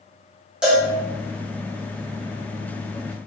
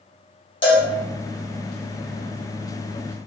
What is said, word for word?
(no speech)